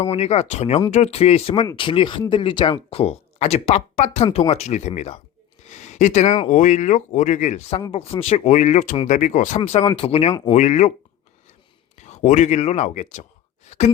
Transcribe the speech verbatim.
성훈이가 전영조 뒤에 있으면 줄이 흔들리지 않고 아주 빳빳한 동아줄이 됩니다. 이때는 오일육, 오육일 쌍복승식 오일육 정답이고 삼 쌍은 두근형 오일육, 오육일로 나오겠죠.